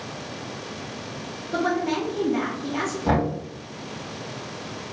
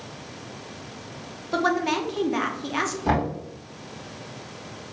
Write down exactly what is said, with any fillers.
But when the man came back, he asked him,